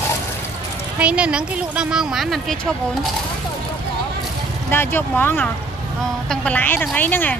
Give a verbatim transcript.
Hay nên nắng cái lũ đau mong mà nằm kia chộp ổn. Đã chộp món à? Ờ, tầng bà lãi tầng ấy nữa nghe.